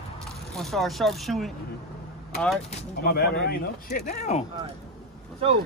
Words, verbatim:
Want to start sharpshooting? Mm-hmm. All right. Oh, my bad, I ain't know. Shit, down. All right. So.